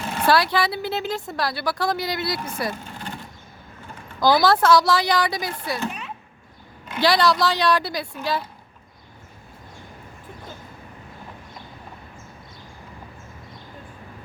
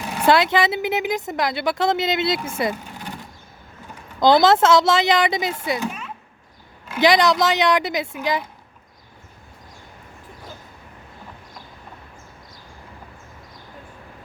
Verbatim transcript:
Sen kendin binebilirsin bence. Bakalım yenebilecek misin? Olmazsa ablan yardım etsin. Gel ablan yardım etsin gel.